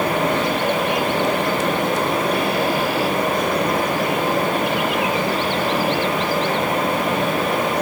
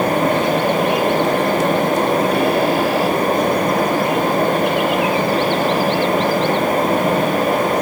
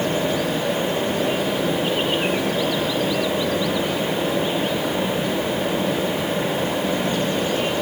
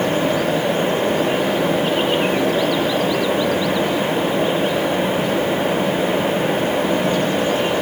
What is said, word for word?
(no speech)